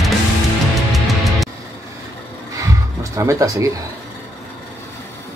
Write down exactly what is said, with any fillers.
Nuestra meta a seguir.